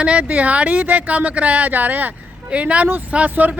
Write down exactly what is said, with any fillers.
ਨੇ ਦਿਹਾੜੀ ਤੇ ਕੰਮ ਕਰਾਇਆ ਜਾ ਰਿਹਾ। ਇਹਨਾਂ ਨੂੰ ਸੱਤ ਸੌ ਰੁਪਏ